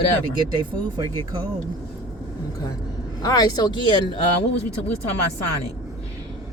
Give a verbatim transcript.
They got to get their food before it get cold. Okay. All right. So again, uh, what was we, t- we was talking about Sonic?